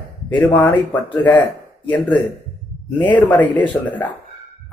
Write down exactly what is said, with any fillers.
பெருமானை பற்றுக என்று நேர்மறையிலே சொல்லுகிறார்.